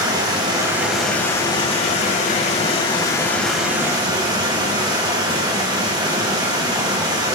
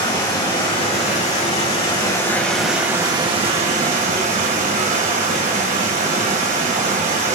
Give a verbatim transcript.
(no speech)